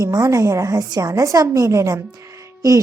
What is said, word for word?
హిమాలయ రహస్యాల సమ్మేళనం. ఈ